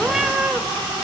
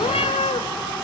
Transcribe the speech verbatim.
(no speech)